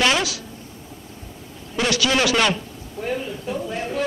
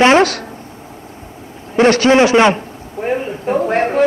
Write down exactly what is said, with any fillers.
¿Sabes? Y los chinos no.